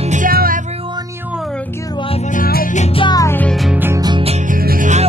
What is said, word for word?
Tell everyone you're a good wife and I goodbye.